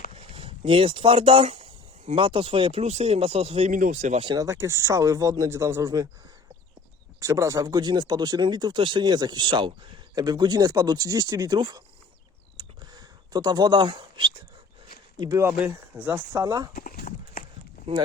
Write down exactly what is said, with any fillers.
nie jest twarda, ma to swoje plusy, ma to swoje minusy. Właśnie na takie strzały wodne, gdzie tam załóżmy, przepraszam, w godzinę spadło siedem litrów, to jeszcze nie jest jakiś szał. Jakby w godzinę spadło trzydzieści litrów, to ta woda i byłaby zassana.